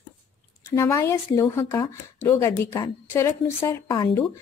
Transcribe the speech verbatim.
नवायास लोह का रोग अधिकार. चरकनुसार पांडू